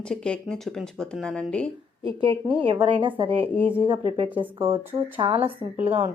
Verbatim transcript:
మంచి కేక్ని చూపించబోతున్నానండి. ఈ కేక్ని ఎవరైనా సరే ఈజీగా ప్రిపేర్ చేసుకోవచ్చు. చాలా సింపుల్గా ఉంటుంది.